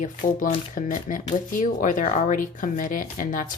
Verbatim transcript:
a full-blown commitment with you, or they're already committed and that's